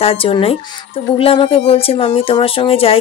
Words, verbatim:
তার জন্যই। তো বুগলা আমাকে বলছে মাম্মি তোমার সঙ্গে যাই